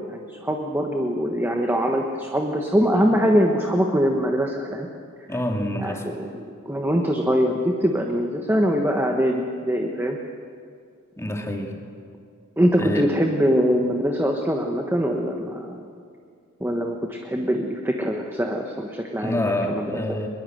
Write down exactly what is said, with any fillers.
يعني صحاب برضه يعني لو عملت صحاب، بس هم أهم حاجة يبقوا صحابك من المدرسة، فاهم؟ اه، من المدرسة. يعني من وأنت صغير دي بتبقى الميزة، ثانوي بقى إعدادي ابتدائي، فاهم؟ ده حقيقي. أنت كنت آه، بتحب المدرسة أصلا عامة، ولا ما ولا ما كنتش بتحب الفكرة نفسها أصلا بشكل عام لا. كمدرسة؟ آه،